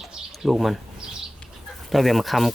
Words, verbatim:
ลูกมันถ้าเวียนมาคำ